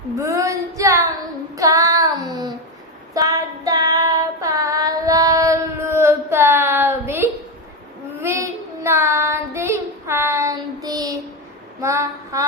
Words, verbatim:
Bujangkam sada paralupavi vinadi hanti maha